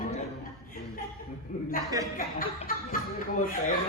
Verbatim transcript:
Ikaw ang tayo.